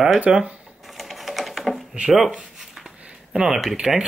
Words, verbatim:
Buiten. Zo. En dan heb je de krenk.